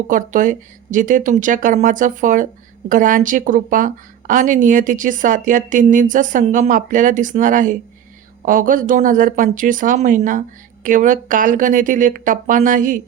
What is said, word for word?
करतोय, जिथे तुमच्या कर्माचं फळ, ग्रहांची कृपा आणि नियतीची साथ या तिन्हींचा संगम आपल्याला दिसणार आहे. ऑगस्ट दोन हजार पंचवीस हा महिना केवळ कालगणनेतील एक टप्पा नाही,